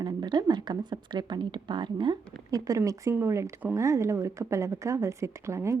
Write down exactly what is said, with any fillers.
நண்பர்கள் மறக்காமல் சப்ஸ்கிரைப் பண்ணிவிட்டு பாருங்கள். இப்போ ஒரு மிக்சிங் பவுல் எடுத்துக்கோங்க. அதில் ஒரு கப் அளவுக்கு அவல் சேர்த்துக்கலாங்க.